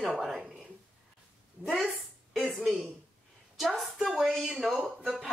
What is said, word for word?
You know what I mean. This is me. Just the way you know the